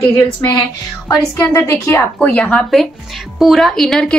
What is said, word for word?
Materials में है। और इसके अंदर देखिए आपको यहाँ पे पूरा इनर के